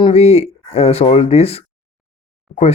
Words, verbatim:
we uh, solve this question.